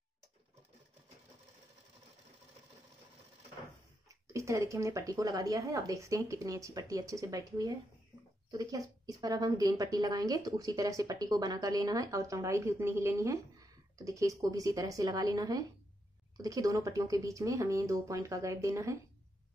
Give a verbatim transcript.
तो इस तरह देखिए हमने पट्टी को लगा दिया है। आप देखते हैं कितनी अच्छी पट्टी अच्छे से बैठी हुई है। तो देखिए इस पर अब हम ग्रीन पट्टी लगाएंगे। तो उसी तरह से पट्टी को बना कर लेना है और चौड़ाई भी उतनी ही लेनी है। तो देखिए इसको भी इसी तरह से लगा लेना है। तो देखिए दोनों पट्टियों के बीच में हमें दो पॉइंट का गैप देना है।